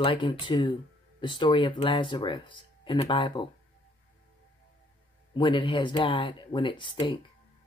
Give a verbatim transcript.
likened to the story of Lazarus in the Bible. When it has died, when it stinks.